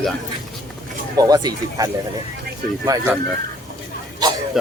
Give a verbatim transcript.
บอกว่าสี่สิบคันเลยคันนี้สี่ไม่คันเลย